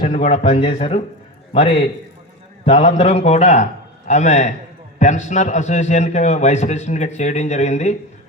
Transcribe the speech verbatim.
కూడా పనిచేశారు. మరి తలందరం కూడా ఆమె పెన్షనర్ అసోసియేషన్కి వైస్ ప్రెసిడెంట్గా చేయడం జరిగింది.